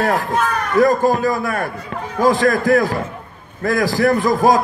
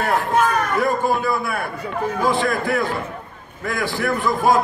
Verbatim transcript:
Eu com o Leonardo, com certeza, merecemos o voto.